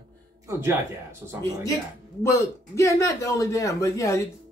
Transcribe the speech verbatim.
Oh, Jackass or something yeah, like yeah, that. Well, yeah, not the only damn, but yeah, it,